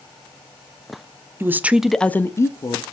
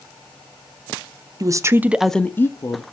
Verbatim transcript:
He was treated as an equal